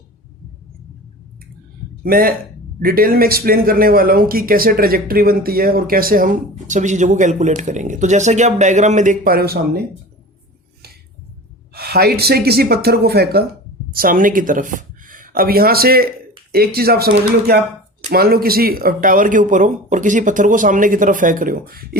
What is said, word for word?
मैं डिटेल में एक्सप्लेन करने वाला हूं कि कैसे ट्रेजेक्टरी बनती है और कैसे हम सभी चीज़ों को कैलकुलेट करेंगे। तो जैसा कि आप डायग्राम में देख पा रहे हो सामने, हाइट से किसी पत्थर को फेंका सामने की तरफ। अब यहां से एक चीज आप समझ लो कि आप मान लो किसी टावर के ऊपर हो और किसी पत्थर को सामने की तरफ फेंक रहे हो।